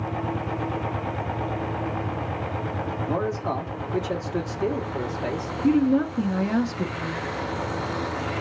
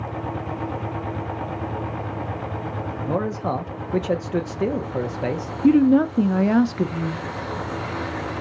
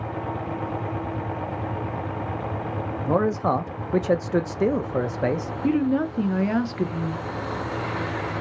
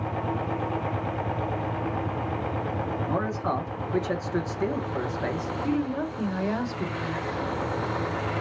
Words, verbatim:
Nora's heart, which had stood still for a space. You do nothing I ask of you.